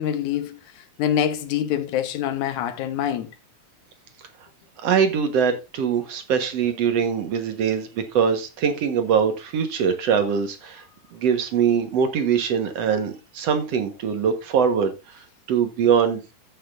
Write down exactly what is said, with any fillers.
will leave the next deep impression on my heart and mind. I do that too, especially during busy days because thinking about future travels gives me motivation and something to look forward to beyond